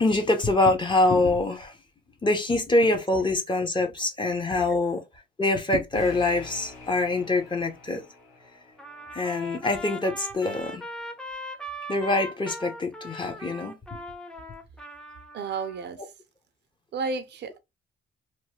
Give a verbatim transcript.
and she talks about how the history of all these concepts and how they affect our lives are interconnected. And I think that's the the right perspective to have, you know? Oh, yes. Like,